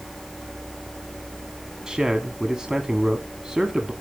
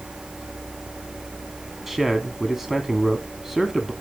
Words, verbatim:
shed with its slanting roof served a